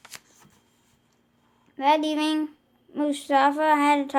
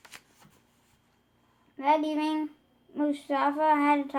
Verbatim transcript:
We're leaving Mustafa had